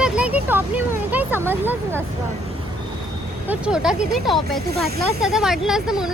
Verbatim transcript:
घातलाय की टॉपने म्हणून काही समजलंच नसतं. तो छोटा किती टॉप आहे, तू घातला असता तर वाटलं असतं म्हणून